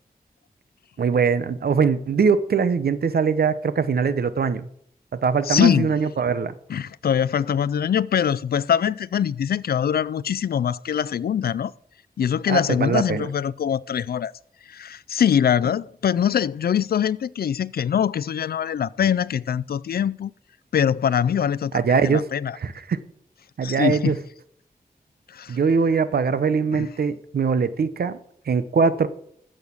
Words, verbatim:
Muy bueno. O bueno, digo que la siguiente sale ya, creo que a finales del otro año. O sea, todavía falta más de un Sí, año para verla. todavía falta más de un año, pero supuestamente, bueno, y dicen que va a durar muchísimo más que la segunda, ¿no? Y eso que la Ah, pues vale segunda la siempre pena. fueron como tres horas. Sí, la verdad, pues no sé, yo he visto gente que dice que no, que eso ya no vale la pena, que tanto tiempo, pero para mí vale Allá totalmente la ellos, pena. allá ellos. Sí, Yo iba a ir a pagar felizmente mi boletica en cuatro.